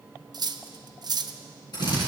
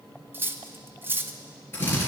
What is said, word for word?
(no speech)